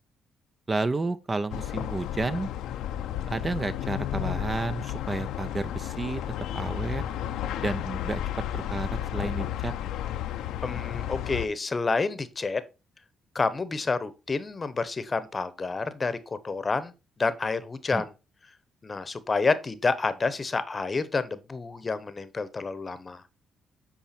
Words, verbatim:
Lalu kalau musim hujan, ada nggak cara tambahan supaya pagar besi tetap awet dan nggak cepat berkarat selain dicat? Mmm, oke, selain dicat, kamu bisa rutin membersihkan pagar dari kotoran dan air Hmm, hujan. Nah, supaya tidak ada sisa air dan debu yang menempel terlalu lama.